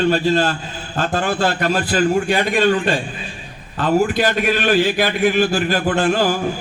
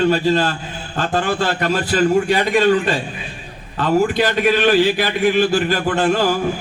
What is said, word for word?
మధ్యన ఆ తర్వాత కమర్షియల్ మూడు కేటగిరీలు ఉంటాయి. ఆ మూడు కేటగిరీలో ఏ కేటగిరీలో దొరికినా కూడాను